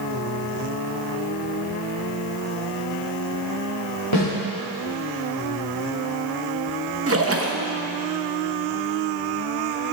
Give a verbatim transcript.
(no speech)